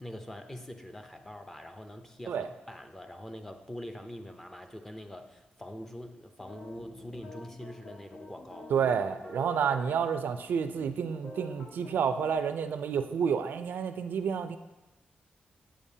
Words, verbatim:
那个算 A 四 纸的海报吧，然后能贴好板子，然后那个玻璃上密密麻麻，就跟那个房屋中房屋租赁中心似的那种广告。对，然后呢，你要是想去自己订订机票，回来人家那么一忽悠，哎，你还得订机票订。